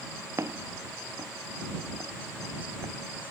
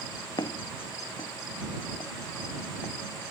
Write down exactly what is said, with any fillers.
(no speech)